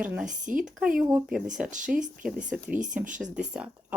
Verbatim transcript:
Мірна сітка його п'ятдесят шість, п'ятдесят вісім, шістдесят.